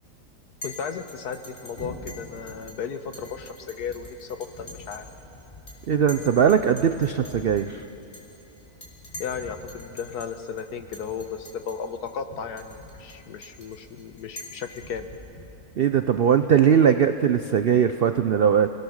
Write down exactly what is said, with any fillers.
كنت عايزك تساعدني في موضوع كده. انا بقالي فتره بشرب سجاير ونفسي ابطل، مش عارف. ايه ده، انت بقالك قد ايه بتشرب سجاير؟ يعني اعتقد داخل على السنتين كده اهو، بس ببقى متقطع يعني، مش مش مش مش بشكل كامل. ايه ده، طب هو انت ليه لجأت للسجاير في وقت من الاوقات؟